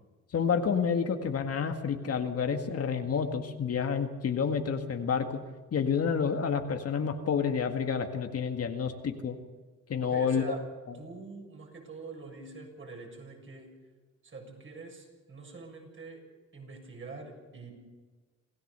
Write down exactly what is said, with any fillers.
Son barcos médicos que van a África, a lugares remotos, viajan kilómetros en barco y ayudan a, los- a las personas más pobres de África, a las que no tienen diagnóstico, que Ok, no... o sea, la- tú más que todo lo dices por el hecho de que, o sea, tú quieres no solamente investigar y